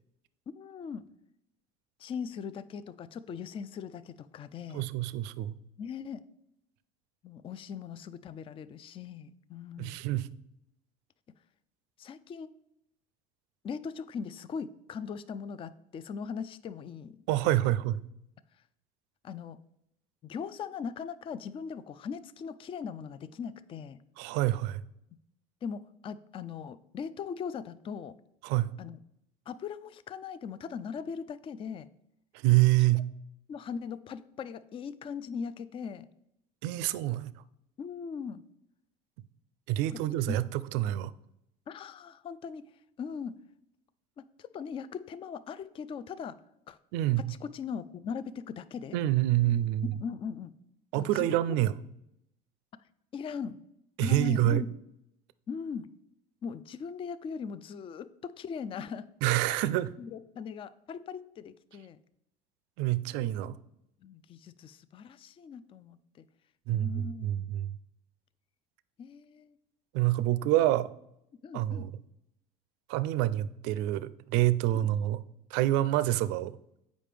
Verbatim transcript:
うん。チンするだけとか、ちょっと湯煎するだけとかで、そうそうそうそう。ね、もう美味しいものすぐ食べられるし、うん。いや、最近、冷凍食品ですごい感動したものがあって、そのお話ししてもいい？あ、はいはいはい。あの、餃子がなかなか自分でもこう羽根付きの綺麗なものができなくて、はいはい。でも、あ、あの、冷凍餃子だと、はい。あの、油も引かないでも、ただ並べるだけで、へえ。綺麗の羽のパリッパリがいい感じに焼けて、ええ、そうなんや。うん。え、冷凍餃子やったことないわ。ああ、本当に、うん。ま、ちょっとね、焼く手間はあるけど、ただ、カうん。カチコチのを並べていくだけで、うんうんうんううんん。うんうんうん。もう油いらんねや。すごく、あ、いらん。えー、意外。ない。うん。うん。もう自分で焼くよりもずーっと綺麗な羽がパリパリってできて、めっちゃいいな。技術素晴らしいなと思って。ううんうんうん。ん。ええ、でもなんか僕は、あの、うんうん。ファミマに売ってる冷凍の台湾混ぜそばを